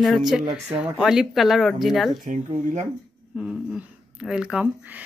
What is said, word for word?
হচ্ছে olive colour original. Thank you দিলাম। Welcome.